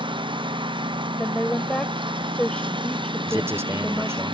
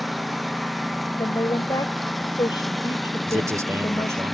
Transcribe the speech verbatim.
Then they went back to fish each of Is it just them so much. animation?